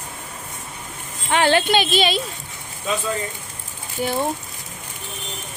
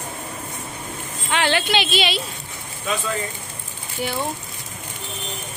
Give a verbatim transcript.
હા લખ નાખી આવી દસ વાગે એવું